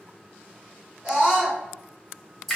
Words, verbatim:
(no speech)